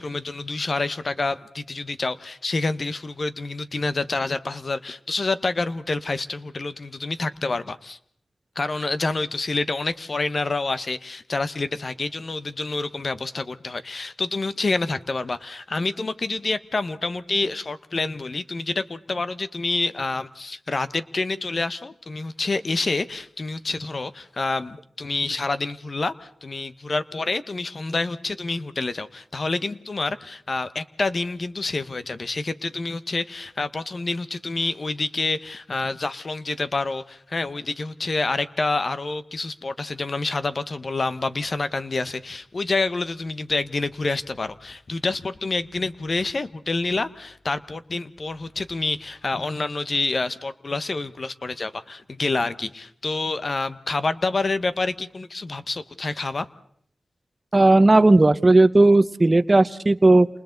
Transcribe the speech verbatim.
রুমের জন্য দুইশো আড়াইশো টাকা দিতে যদি চাও, সেখান থেকে শুরু করে তুমি কিন্তু তিন হাজার চার হাজার পাঁচ হাজার দশ হাজার টাকার হোটেল, ফাইভ স্টার হোটেলও কিন্তু তুমি থাকতে পারবা। কারণ জানোই তো সিলেটে অনেক ফরেনাররাও আসে যারা সিলেটে থাকে, এই জন্য ওদের জন্য ওরকম ব্যবস্থা করতে হয়। তো তুমি হচ্ছে এখানে থাকতে পারবা। আমি তোমাকে যদি একটা মোটামুটি শর্ট প্ল্যান বলি, তুমি যেটা করতে পারো যে তুমি আহ, রাতের ট্রেনে চলে আসো। তুমি হচ্ছে এসে তুমি হচ্ছে ধরো আহ, তুমি সারাদিন ঘুরলা, তুমি ঘোরার পরে তুমি সন্ধ্যায় হচ্ছে তুমি হোটেলে যাও, তাহলে কিন্তু তোমার আহ, একটা দিন কিন্তু সেভ হয়ে যাবে। সেক্ষেত্রে তুমি হচ্ছে আহ, প্রথম দিন হচ্ছে তুমি ওইদিকে আহ, জাফলং যেতে পারো। হ্যাঁ, ওইদিকে হচ্ছে আরেকটা আরো কিছু স্পট আছে, যেমন আমি সাদা পাথর বললাম বা বিছানাকান্দি আছে, ওই জায়গাগুলোতে তুমি কিন্তু একদিনে ঘুরে আসতে পারো। দুইটা স্পট তুমি একদিনে ঘুরে এসে হোটেল নিলা, তারপর দিন পর হচ্ছে তুমি আহ, অন্যান্য যে স্পটগুলো আছে ওইগুলো স্পটে যাবা, গেলা আর কি। তো আহ, খাবার দাবারের ব্যাপারে কি কোনো কিছু ভাবছো, কোথায় খাবা? আহ না বন্ধু, আসলে যেহেতু সিলেটে আসছি তো